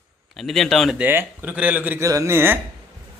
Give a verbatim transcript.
అన్నీ తింటా ఉండిద్దే కురుకురేలు గిరికురేలు అన్నీ